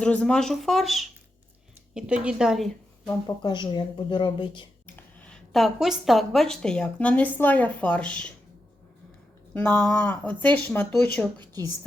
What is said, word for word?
Розмажу фарш і тоді далі вам покажу, як буду робити. Так, ось так, бачите як, нанесла я фарш на оцей шматочок тіста.